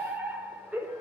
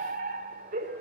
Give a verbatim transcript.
(no speech)